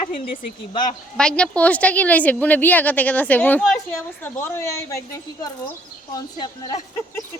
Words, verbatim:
কাঠিন দিছে কি বা বাইক না পোস্টটা কি লইছে বুনে বিয়া করতে গেছে এই অবস্থা বড় এই বাইক না কি করব কোন সে আপনারা